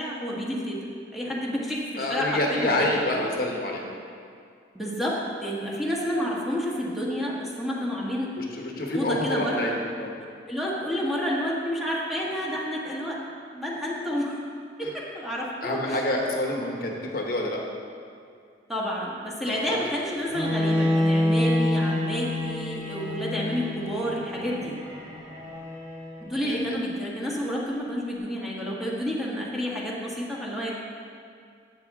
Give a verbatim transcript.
هو بييجي لتيتة، أي حد ماشي في الشارع آه، هي حرفيًا هي عادي بيلاقيه. بقى بيسلِّم عليها. بالضبط، يعني بيبقى في ناس أنا ما أعرفهمش في الدنيا، بس هُم كانوا عاملين بتش بتشوفيه أوضة كده برّه، أيوه، آه. اللي هو كل مرّة اللي هو أنتِ مش عارفانا، ده إحنا ك اللي هو من أنتم؟ ما أهم أعرفكمش. حاجة سؤالي كانت ادّيكم عيدية والّا لأ؟ طبعًا، بس آه، العيدية ما كانش الناس الغريبة، كان اعمامي، عماتي، ولاد اعمامي الكبار، الحاجات دي. دول اللي كانوا بيدّوا لكن الناس الغراب دول ما كانوش بيدّوني حاجة، ولو كانوا ادّوني كان آخري حاجات بسيطة، فاللي هو